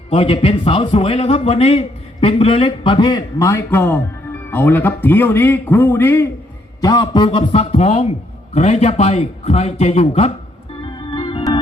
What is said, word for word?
ก็จะเป็นสาวสวยแล้วครับวันนี้เป็นเรือเล็กประเภทไม้กอเอาละครับเที่ยวนี้คู่นี้เจ้าปูกับสักทองใครจะไปใครจะอยู่ครับ